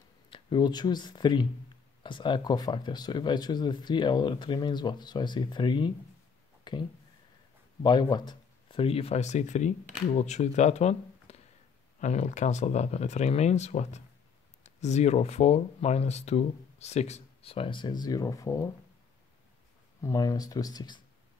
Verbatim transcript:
we will choose three as a cofactor. So if I choose the three, it remains what? So I say three, okay, by what? three, if I say three, we will choose that one, and we will cancel that one. It remains what? zero, four, minus two, six. So I say zero, four, minus two, six.